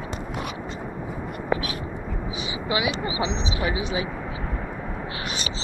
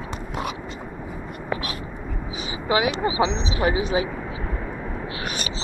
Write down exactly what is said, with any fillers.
Do I even have hands if I just like